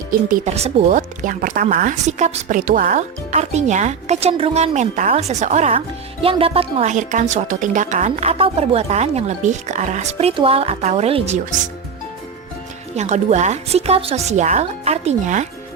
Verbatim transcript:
Inti tersebut, yang pertama, sikap spiritual, artinya kecenderungan mental seseorang yang dapat melahirkan suatu tindakan atau perbuatan yang lebih ke arah spiritual atau religius. Yang kedua, sikap sosial, artinya